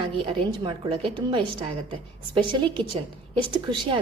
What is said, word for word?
ಆಗಿ ಅರೇಂಜ್ ಮಾಡ್ಕೊಳ್ಳೋಕೆ ತುಂಬ ಇಷ್ಟ ಆಗುತ್ತೆ. ಸ್ಪೆಷಲಿ ಕಿಚನ್ ಎಷ್ಟು ಖುಷಿ